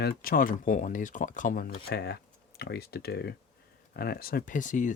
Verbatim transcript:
The charging port on these is quite a common repair I used to do, and it's so pissy